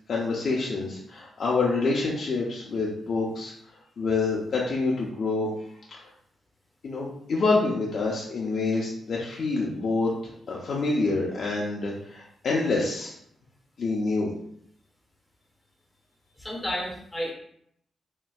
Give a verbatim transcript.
conversations, our relationships with books will continue to grow, you know, evolving with us in ways that feel both uh, familiar and endlessly new.